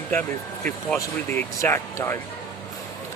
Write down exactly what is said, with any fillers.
them if, if possible the exact time.